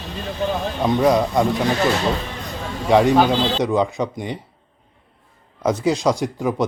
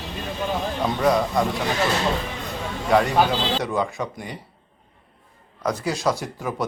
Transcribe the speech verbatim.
আমরা আলোচনা করব গাড়ি মেরামতের ওয়ার্কশপ নিয়ে। আজকে সচিত্র